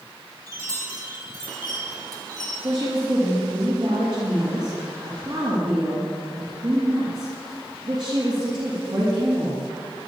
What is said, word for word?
So she was given three dollar tomatoes, a flour wheel, and three nuts, which she was to take for the candle.